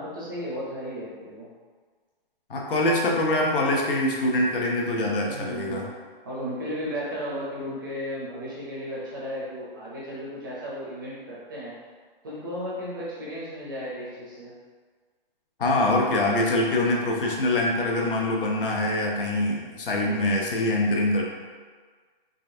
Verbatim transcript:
बात तो सही है, वो था ही है यू नो हाँ, कॉलेज का प्रोग्राम कॉलेज के स्टूडेंट करेंगे तो ज्यादा अच्छा लगेगा। और उनके लिए भी बेहतर होगा कि उनके भविष्य के लिए भी अच्छा रहेगा कि वो आगे चल के कुछ ऐसा वो इवेंट करते हैं, तो उनको होगा कि उनको एक्सपीरियंस मिल जाएगा इस चीज से। हाँ, और क्या, आगे चल के उन्हें प्रोफेशनल एंकर अगर मान लो बनना है, या कहीं साइड में ऐसे ही एंकरिंग कर